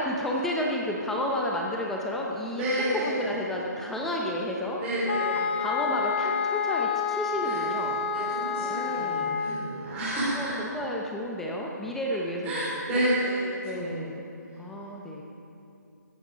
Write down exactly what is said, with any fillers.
그 경제적인 그 방어막을 만드는 것처럼 이 네. 셰프분들한테도 아주 강하게 해서 네네. 방어막을 탁 철저하게 치 치시는군요. 네 그렇죠. 오. 어 정말 좋은데요. 미래를 위해서 이렇게 또. 네네. 네. 아 네.